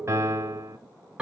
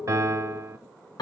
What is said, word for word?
(no speech)